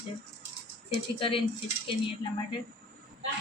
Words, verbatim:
છે જેથી કરીને ચીટકે નહીં એટલા માટે